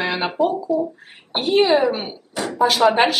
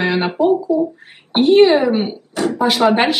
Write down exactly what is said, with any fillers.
на полку и пошла дальше.